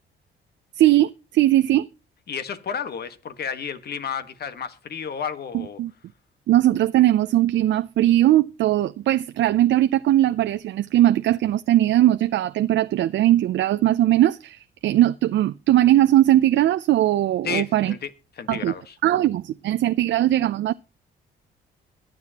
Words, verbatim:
Sí, sí, sí, sí. ¿Y eso es por algo? ¿Es porque allí el clima quizás es más frío o algo? Nosotros tenemos un clima frío, todo, pues realmente ahorita con las variaciones climáticas que hemos tenido, hemos llegado a temperaturas de veintiún grados más o menos. Eh, no, ¿tú, mm, ¿tú manejas un centígrados o, Sí, o Fahrenheit? centi- Ah, ok. centígrados. Ah, bueno, sí, en centígrados llegamos más